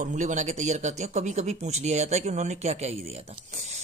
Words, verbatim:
फॉर्मूले बना के तैयार करते हैं, कभी कभी पूछ लिया जाता है कि उन्होंने क्या क्या ये दिया था।